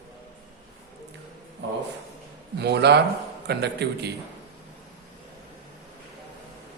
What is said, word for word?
of molar conductivity